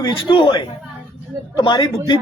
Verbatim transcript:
વેચતું હોય તો મારી બુદ્ધિ